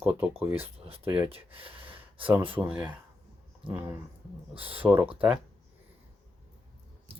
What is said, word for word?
потокові стоять Samsung сорок Т.